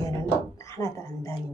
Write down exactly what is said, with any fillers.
Yan ang halata ang dami.